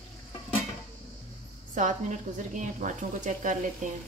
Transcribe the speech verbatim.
सात मिनट गुजर गए हैं, टमाटरों को चेक कर लेते हैं।